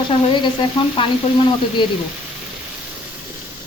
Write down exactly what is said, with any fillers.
কষা হয়ে গেছে, এখন পানি পরিমাণ মতো দিয়ে দিব।